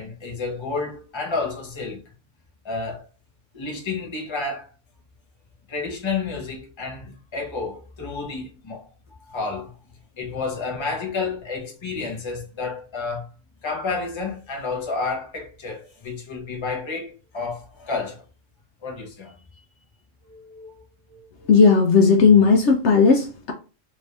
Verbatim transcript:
is a gold and also silk, uh, listing the tra- traditional music and echo through the mo- hall. It was a magical experiences that uh, comparison and also architecture which will be vibrate of culture. What do you say on this? Yeah, visiting Mysore Palace